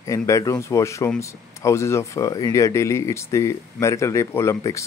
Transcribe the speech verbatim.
in bedrooms, washrooms, houses of uh, India, Delhi. It's the marital rape Olympics.